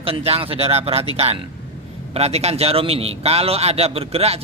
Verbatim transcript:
kencang, saudara perhatikan. Perhatikan jarum ini. Kalau ada bergerak